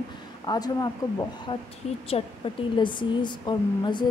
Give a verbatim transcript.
आज हम आपको बहुत ही चटपटी, लजीज और मज़े